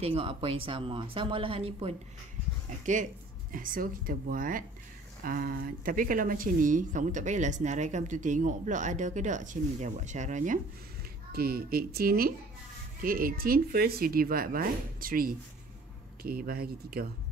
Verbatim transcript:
tengok apa yang sama. Samalah ni pun. Okey. So kita buat. Uh, tapi kalau macam ni, kamu tak payahlah senaraikan betul, tengok pula ada ke tak. Macam ni dia buat caranya. Okey, eighteen ni. Okey, eighteen first you divide by three. Okey, bahagi tiga.